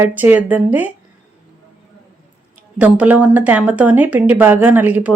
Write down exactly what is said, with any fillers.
Add చేయొద్దండి. దుంపలో ఉన్న తేమతోనే పిండి బాగా నలిగిపోతుంది.